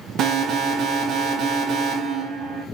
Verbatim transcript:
(no speech)